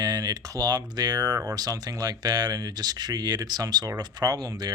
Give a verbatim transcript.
and it clogged there or something like that, and it just created some sort of problem there.